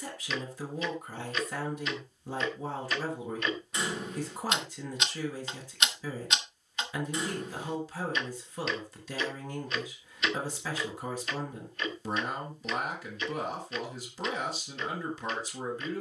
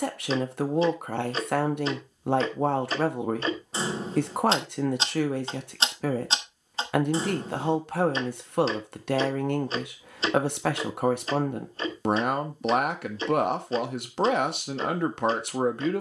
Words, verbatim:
perception of the war cry sounding like wild revelry is quite in the true Asiatic spirit, and indeed the whole poem is full of the daring English of a special correspondent. Brown, black, and buff, while his breasts and underparts were a beautiful